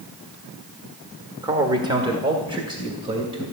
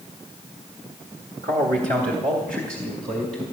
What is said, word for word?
Carl recounted all the tricks he had played to